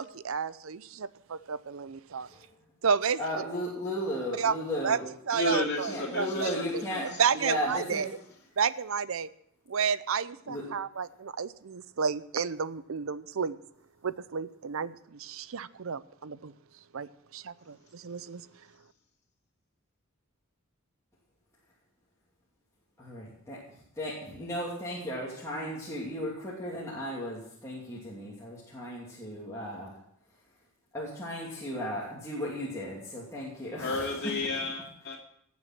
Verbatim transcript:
Loki ass, so you should shut the fuck up and let me talk. So basically, uh, Lulu, Lulu, let me tell y'all. Lulu, you can't. Back in yeah, my day, is... back in my day, when I used to Lulu. have like, you know, I used to be a slave in the in the sleeves with the sleeves, and I used to be shackled up on the boots, right? Shackled up. Listen, listen, listen. All right. That, that, no, thank you. I was trying to. You were quicker than I was. Thank you, Denise. I was trying to. Uh, I was trying to uh, do what you did. So thank you. Part of the. Uh,